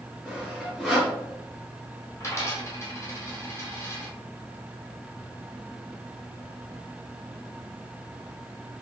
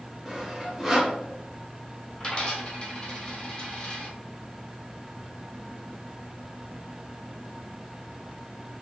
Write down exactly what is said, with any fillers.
(no speech)